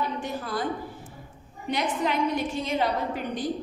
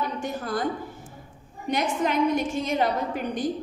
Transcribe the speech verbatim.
इम्तिहान। Next line में लिखेंगे रावलपिंडी।